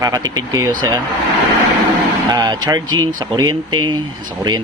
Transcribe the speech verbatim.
Kakatipid kayo sa uh, charging, sa kuryente, sa kuryente